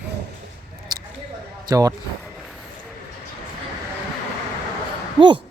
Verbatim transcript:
จอดวู้